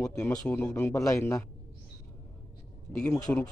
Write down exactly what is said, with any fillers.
Masunog ng balay na. Hindi magsunog